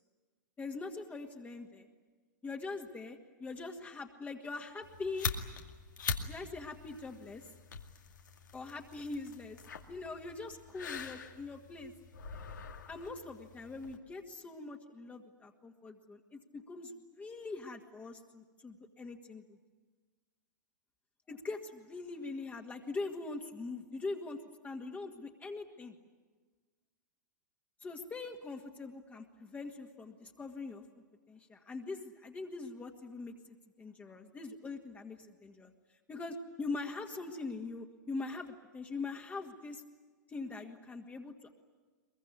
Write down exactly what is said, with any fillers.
There's nothing for you to learn there. You're just there. You're just happy. Like you're happy. Did I say happy jobless or happy useless? You know, you're just cool in your, in your place. And most of the time, when we get so much in love with our comfort zone, it becomes really hard for us to, to do anything good. It gets really, really hard. Like you don't even want to move. You don't even want to stand. You don't want to do anything. So staying comfortable can prevent you from discovering your full potential. And this is, I think this is what even makes it dangerous. This is the only thing that makes it dangerous. Because you might have something in you, you might have a potential, you might have this thing that you can be able to